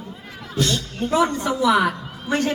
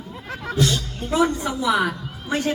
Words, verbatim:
ปล้นสวัสดิ์ไม่ใช่